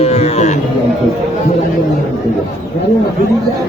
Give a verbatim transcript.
Karena